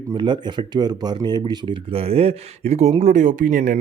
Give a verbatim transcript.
Miller எஃபெக்டிவாக இருப்பார்னு APD சொல்லியிருக்கிறாரு. இதுக்கு உங்களுடைய ஒப்பீனியன் என்ன?